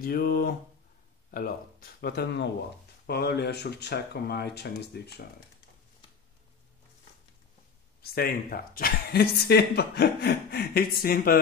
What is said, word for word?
you a lot, but I don't know what. Probably I should check on my Chinese dictionary. Stay in touch. It's simple. It's simple.